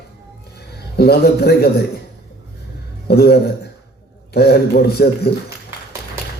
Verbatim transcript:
இல்லாத திரைக்கதை அது வேற, தயாரிப்போடு சேர்த்து